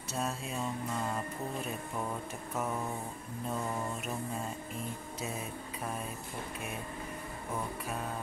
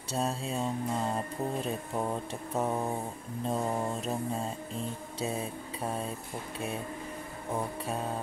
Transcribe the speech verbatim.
cha hiong a pure po te ko no ronga i te kai poke o ka